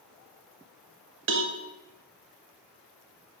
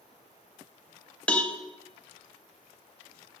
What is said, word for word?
(no speech)